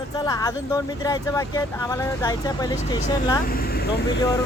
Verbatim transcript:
चला अजून दोन मित्र यायचे बाकी आहेत. आम्हाला जायचं आहे पहिले स्टेशनला डोंबिवलीवरून